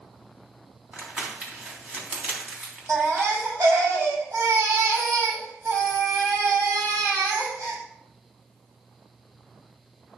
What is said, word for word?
(no speech)